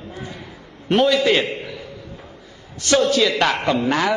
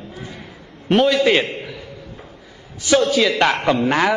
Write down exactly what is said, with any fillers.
môi tiệt số chia tạ cầm ná